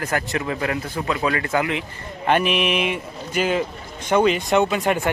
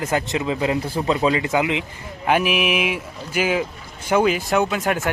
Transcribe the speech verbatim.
सातशे रुपयेपर्यंत super quality चालू आहे. आणि जे शाहू आहे शाहू पण साडेसातशे